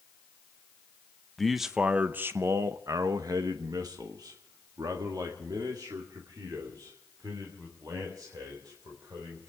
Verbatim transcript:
These fired small arrow-headed missiles, rather like miniature torpedoes, fitted with lance heads for cutting